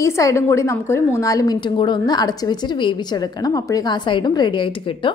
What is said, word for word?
ഈ സൈഡും കൂടി നമുക്കൊരു മൂന്നാല് മിനിറ്റും കൂടെ ഒന്ന് അടച്ചു വെച്ചിട്ട് വേവിച്ചെടുക്കണം. അപ്പോഴേക്കും ആ സൈഡും റെഡി ആയിട്ട് കിട്ടും.